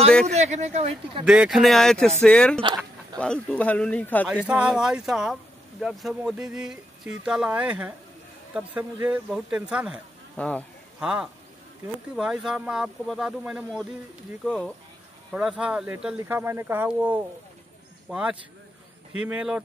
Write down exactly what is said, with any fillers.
देख देखने का वही टिकट देखने आए थे शेर। पालतू भालू नहीं खाते साहब। भाई साहब जब से मोदी जी चीता लाए हैं तब से मुझे बहुत टेंशन है। हाँ हाँ क्योंकि भाई साहब मैं आपको बता दूं, मैंने मोदी जी को थोड़ा सा लेटर लिखा, मैंने कहा वो पांच फीमेल और